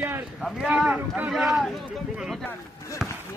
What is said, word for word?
Cambiar, cambiar, cambiar.